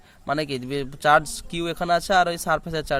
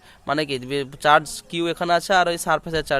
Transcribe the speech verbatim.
মানে কি charge Q এখানে আছে আর ওই সারফেসের চার্জ